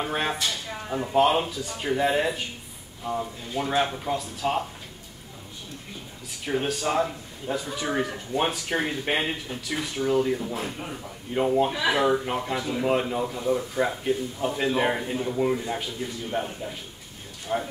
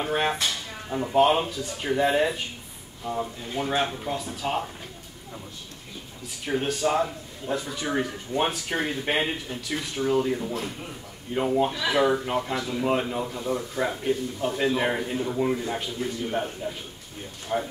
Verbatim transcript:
One wrap on the bottom to secure that edge, um, and one wrap across the top to secure this side. That's for two reasons. One, security of the bandage, and two, sterility of the wound. You don't want dirt and all kinds of mud and all kinds of other crap getting up in there and into the wound and actually giving you a bad infection. All right?